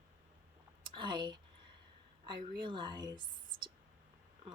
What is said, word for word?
I I realized